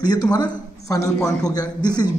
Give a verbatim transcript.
ये तुम्हारा final point हो गया। This is